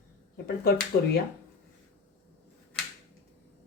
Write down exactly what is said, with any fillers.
आपण कट करूया.